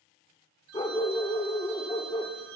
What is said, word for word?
(no speech)